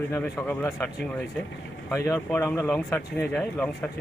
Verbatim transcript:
নামে সকালবেলা সার্চিং হয়েছে, হয়ে যাওয়ার পর আমরা লং সার্চিংয়ে যাই। Long searching